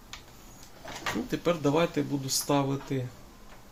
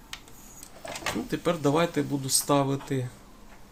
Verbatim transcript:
Ну, тепер давайте буду ставити